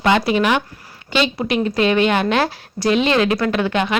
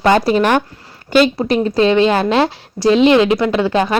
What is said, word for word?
பார்த்தீங்கன்னா கேக் புட்டிங்க்கு தேவையான jelly ready பண்ணுறதுக்காக